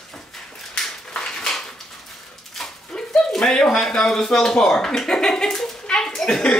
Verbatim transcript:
Man, your hot dog just fell apart.